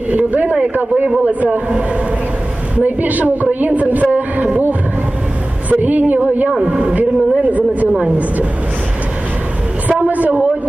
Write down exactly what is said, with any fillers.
Людина, яка виявилася найбільшим українцем, це був Сергій Нігоян, вірменин за національністю. Саме сьогодні